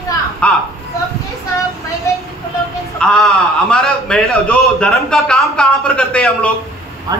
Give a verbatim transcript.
हाँ सबके सब महिला हाँ हमारा महिला जो धर्म का काम कहाँ पर करते हैं हम लोग